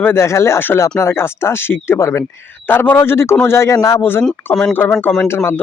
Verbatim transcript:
তবে দেখালে আসলে আপনারা কাজটা শিখতে পারবেন। তারপরেও যদি কোনো জায়গায় না বোঝেন কমেন্ট করবেন, কমেন্টের মাধ্যমে